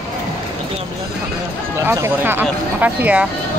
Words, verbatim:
Oke, okay, makasih ya.